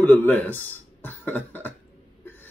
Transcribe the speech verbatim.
Nevertheless,